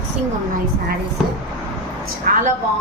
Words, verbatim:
Mixing ఉన్నాయి శారీస్, చాలా బాగుంది.